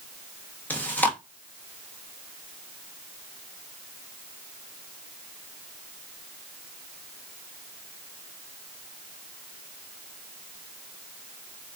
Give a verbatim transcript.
(no speech)